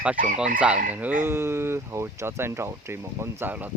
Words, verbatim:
phát trồng con dạo thì nó hồ cho tên trầu chỉ một con dạo là